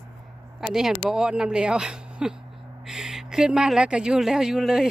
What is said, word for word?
อันนี้เห็นบ่อน้ำแล้วขึ้นมาแล้วก็อยู่แล้วอยู่เลย